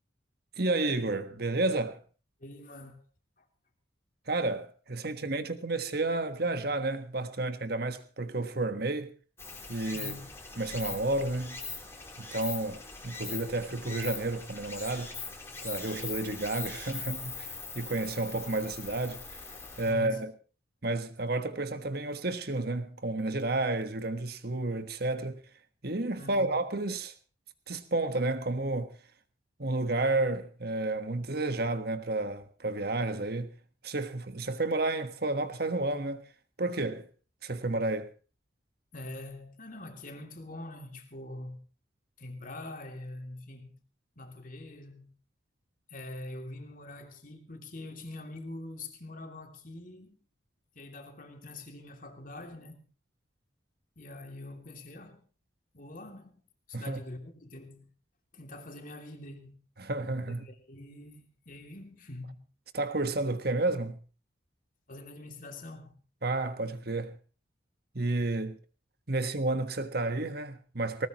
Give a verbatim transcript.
E aí, Igor, beleza? E aí, mano? Cara, recentemente eu comecei a viajar, né? Bastante, ainda mais porque eu formei e comecei um namoro, né? Então, inclusive até fui pro Rio de Janeiro com a minha namorada para ver o show da Lady Gaga e conhecer um pouco mais da cidade. Massa. É, mas agora estou pensando também em outros destinos, né? Como Minas Gerais, Rio Grande do Sul, etcétera. E Uhum. Florianópolis desponta, né? Como um lugar é, muito desejado, né, para para viagens aí. Você, f- você foi morar em Florianópolis faz um ano, né? Por quê que você foi morar aí? É, ah, não, aqui é muito bom, né? Tipo, tem praia, enfim, natureza. É, eu vim morar aqui porque eu tinha amigos que moravam aqui e aí dava para mim transferir minha faculdade, né? E aí eu pensei, ah, vou lá, né? Cidade grande, ten- tentar fazer minha vida aí. E aí, e aí vim Você está cursando o quê mesmo? fazendo administração. Ah, pode crer. E nesse um ano que você está aí, né, mais perto